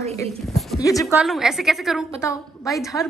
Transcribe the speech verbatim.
ये चिपका लूं? ऐसे कैसे करूं बताओ भाई? हर